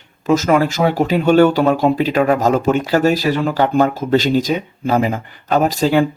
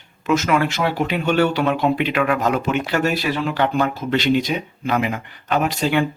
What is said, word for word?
প্রশ্ন অনেক সময় কঠিন হলেও তোমার কম্পিটিটররা ভালো পরীক্ষা দেয়, সেজন্য কাটমার্ক খুব বেশি নিচে নামে না। আবার সেকেন্ড